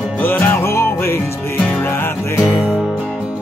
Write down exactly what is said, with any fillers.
but I'll always be right there.